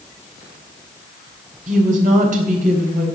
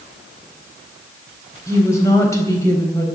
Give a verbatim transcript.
He was not to be given